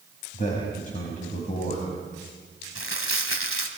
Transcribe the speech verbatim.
Then he turned to the boy.